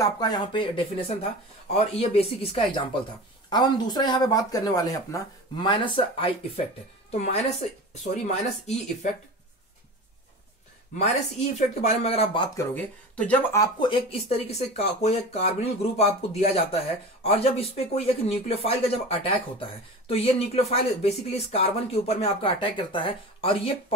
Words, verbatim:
आपका यहाँ पे डेफिनेशन था और ये बेसिक इसका एग्जाम्पल था। अब हम दूसरा यहाँ पे बात करने वाले हैं अपना माइनस आई इफेक्ट। तो minus sorry minus E effect, minus E effect के बारे में अगर आप बात करोगे तो जब आपको एक इस तरीके से का, कोई एक कार्बोनिल ग्रुप आपको दिया जाता है और जब इस पे कोई एक न्यूक्लियोफाइल का जब अटैक होता है तो ये न्यूक्लियोफाइल बेसिकली इस कार्बन के ऊपर में आपका अटैक करता है और ये